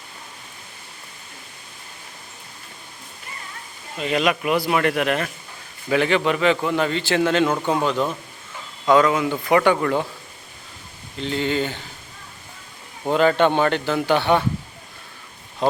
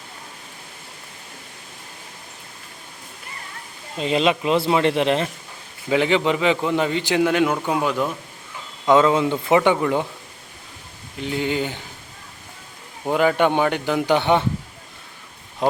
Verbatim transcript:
ಎಲ್ಲ ಕ್ಲೋಸ್ ಮಾಡಿದ್ದಾರೆ. ಬೆಳಗ್ಗೆ ಬರಬೇಕು, ನಾವು ಈಚೆಯಿಂದನೇ ನೋಡ್ಕೊಬೋದು ಅವರ ಒಂದು ಫೋಟೋಗಳು. ಇಲ್ಲಿ ಹೋರಾಟ ಮಾಡಿದ್ದಂತಹ